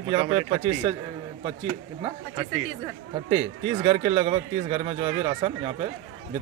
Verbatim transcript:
यहाँ पे पच्चीस से पच्चीस कितना तीस तीस घर तीस घर के लगभग तीस घर में जो अभी राशन यहाँ पे